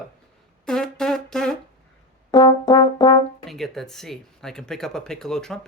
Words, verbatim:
and get that C. I can pick up a piccolo trumpet.